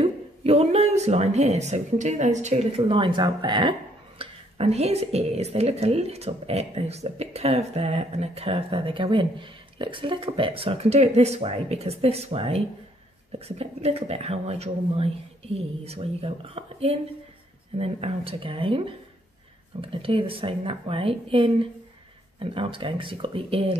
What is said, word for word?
your nose line here. So we can do those two little lines out there. And his ears, they look a little bit, there's a bit curve there and a curve there, they go in. Looks a little bit, so I can do it this way, because this way looks a bit, little bit how I draw my E's, where you go up, in, and then out again. I'm going to do the same that way, in and out again, because you've got the ear